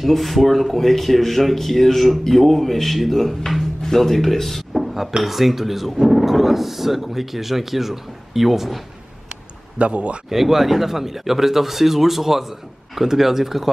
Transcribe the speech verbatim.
no forno com requeijão e queijo e ovo mexido não tem preço. Apresento-lhes o croissant com requeijão e queijo e ovo da vovó. É a iguaria da família. Eu apresento a vocês o urso rosa. Enquanto o Gaelzinho fica com a